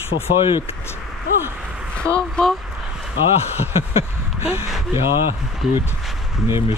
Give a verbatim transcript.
verfolgt. Oh. Oh, oh. Ah. Ja, gut, nehme ich.